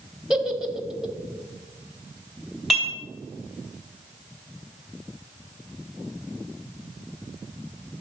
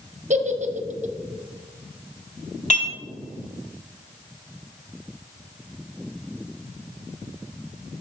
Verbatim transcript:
(no speech)